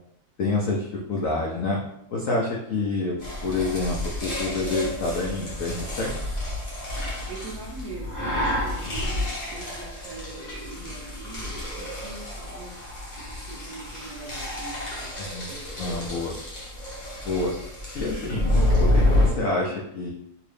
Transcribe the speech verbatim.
tem essa dificuldade, né. Você acha que, por exemplo, o o bebê está bem bem recente? Ele nove meses, né, Ah, boa, boa. E assim, por que que você acha que